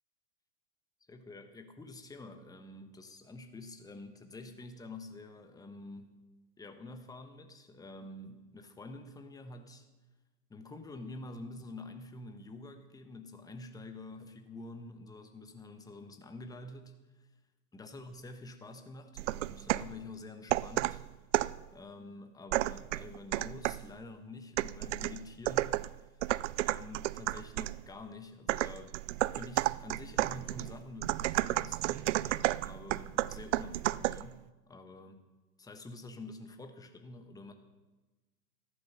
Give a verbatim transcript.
Sehr cool. Ja, ja, cooles Thema, ähm, das du ansprichst. Ähm, tatsächlich bin ich da noch sehr ähm, ja, unerfahren mit. Ähm, eine Freundin von mir hat einem Kumpel und mir mal so ein bisschen so eine Einführung in Yoga gegeben mit so Einsteigerfiguren und sowas. Ein bisschen hat uns da so ein bisschen angeleitet. Und das hat auch sehr viel Spaß gemacht und da war ich auch sehr entspannt. Ähm, aber darüber hinaus leider noch nicht. Und beim Meditieren ähm, tatsächlich noch gar nicht. Also da finde ich an sich echt eine coole Sache, würde mich auch interessieren, aber noch sehr unerfahren. Aber das heißt, du bist da schon ein bisschen fortgeschritten, oder?